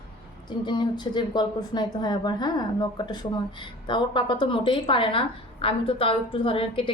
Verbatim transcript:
টিনটিনি হচ্ছে যে গল্প শোনাইতে হয় আবার, হ্যাঁ নখ কাটার সময়। তা ওর পাপা তো মোটেই পারে না, আমি তো তাও একটু ধরে কেটে